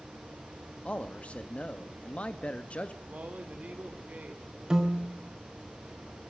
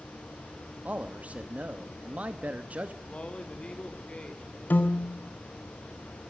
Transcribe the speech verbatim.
Oliver said no, in my better judgment. Slowly, the needle escaped.